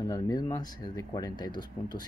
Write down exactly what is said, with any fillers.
Las mismas es de cuarenta y dos punto cinco.